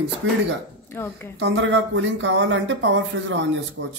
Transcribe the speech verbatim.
Speed గా తొందరగా cooling కావాలంటే పవర్ ఫ్రీజర్ ఆన్ చేసుకోవచ్చు.